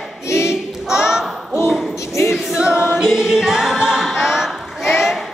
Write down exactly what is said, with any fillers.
I, O, U, Y,